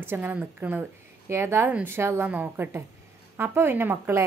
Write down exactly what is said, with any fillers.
പിടിച്ചങ്ങനെ നിൽക്കുന്നത്. ഏതായാലും ഇൻഷാ അല്ലാഹ് നോക്കട്ടെ. അപ്പോൾ പിന്നെ മക്കളെ